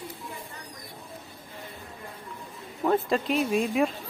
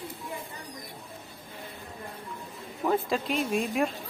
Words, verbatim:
Ось такий вибір.